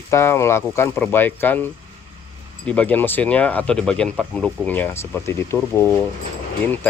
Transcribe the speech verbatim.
kita melakukan perbaikan di bagian mesinnya atau di bagian part pendukungnya seperti di turbo, intek.